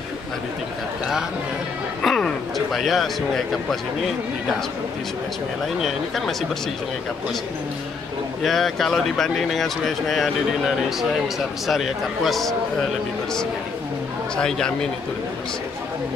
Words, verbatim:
Nah, ditingkatkan ya, supaya Sungai Kapuas ini tidak seperti sungai-sungai lainnya. Ini kan masih bersih Sungai Kapuas. Ya kalau dibanding dengan sungai-sungai yang ada di Indonesia yang besar-besar ya Kapuas eh, lebih bersih. Saya jamin itu lebih bersih.